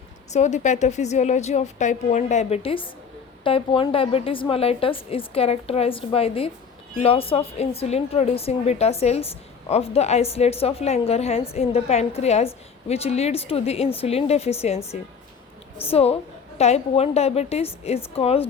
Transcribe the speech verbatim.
So the pathophysiology of type one diabetes. Type one diabetes mellitus is characterized by the loss of insulin producing beta cells of the islets of Langerhans in the pancreas, which leads to the insulin deficiency. So type one diabetes is caused